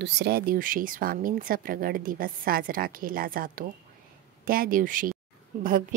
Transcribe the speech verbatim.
दुसऱ्या दिवशी स्वामींचा प्रगट दिवस साजरा केला जातो. त्या दिवशी भव्य